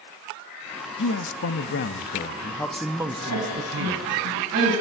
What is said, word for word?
He has Connor Brown, though, who helps him most in his opening.